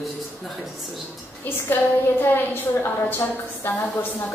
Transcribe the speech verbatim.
Здесь находиться, жить. Իսկ եթե ինչ-որ առաջարկ ստանա գործնական